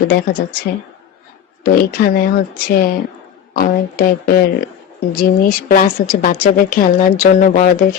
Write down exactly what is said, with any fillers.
দেখা যাচ্ছে। তো এখানে হচ্ছে অনেক টাইপের জিনিস, প্লাস হচ্ছে বাচ্চাদের খেলনার জন্য, বড়দের